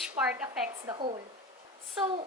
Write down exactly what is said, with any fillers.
part affects the whole. So